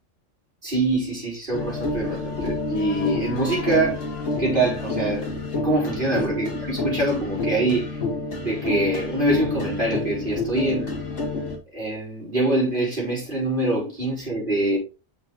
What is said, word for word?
Sí, sí, sí, sí, son bastante, bastante. Y en música, ¿qué tal? O sea, ¿cómo funciona? Porque he escuchado como que hay, de que una vez vi un comentario que decía, estoy en, en llevo el, el semestre número quince de,